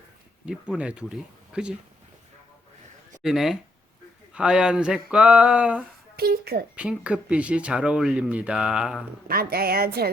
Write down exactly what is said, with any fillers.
이쁘네 둘이. 그지? 네. 하얀색과 핑크 핑크빛이 잘 어울립니다. 맞아요.